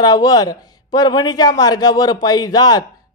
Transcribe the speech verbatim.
वर परभणीच्या मार्गावर पायी जात